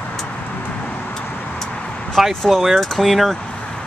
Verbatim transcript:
high flow air cleaner.